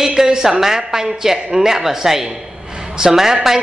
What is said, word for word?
cứ sầm má banh chẹt nẹt vào sầy sầm má banh